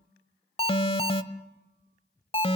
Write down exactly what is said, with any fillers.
(no speech)